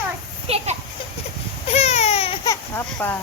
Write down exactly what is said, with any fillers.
Apa?